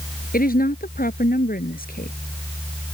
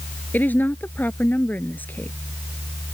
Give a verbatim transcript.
It is not the proper number in this case.